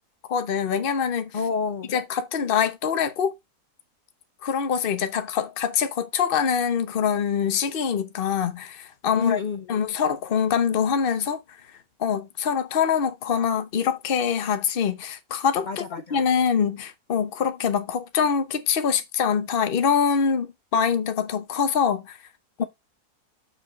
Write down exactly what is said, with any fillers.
거든. 왜냐면은 어. 이제 같은 나이 또래고 그런 것을 이제 다 가- 같이 거쳐가는 그런 시기이니까 음, 아무래도 음. 좀 서로 공감도 하면서 어, 서로 털어놓거나 이렇게 하지. 맞아, 맞아. 가족들한테는 어, 그렇게 막 걱정 끼치고 싶지 않다. 이런 마인드가 더 커서